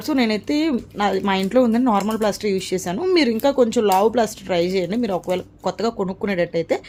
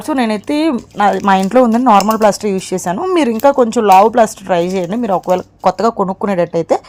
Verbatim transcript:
So నేనైతే మా ఇంట్లో ఉందని నార్మల్ ప్లాస్టర్ యూజ్ చేశాను. మీరు ఇంకా కొంచెం లావు ప్లాస్టర్ ట్రై చేయండి. మీరు ఒకవేళ కొత్తగా కొనుక్కునేటట్టయితే